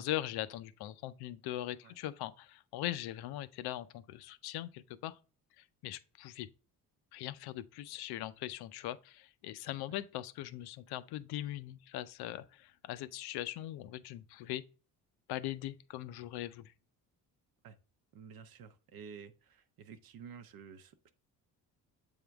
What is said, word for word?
heures, j'ai attendu pendant trente minutes dehors et tout, Ouais. tu vois? Enfin, en vrai, j'ai vraiment été là en tant que soutien quelque part, mais je pouvais rien faire de plus, j'ai eu l'impression, tu vois? Et ça m'embête parce que je me sentais un peu démuni face, heu, à cette situation où en fait je ne pouvais pas l'aider comme j'aurais voulu. Ouais, bien sûr et effectivement, je